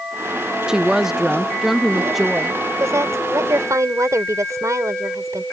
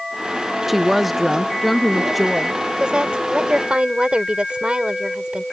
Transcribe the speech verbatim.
She was drunk, drunken with joy. Cosette, let your fine weather be the smile of your husband.